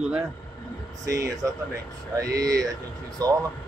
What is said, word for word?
Né? Sim, exatamente. Aí a gente isola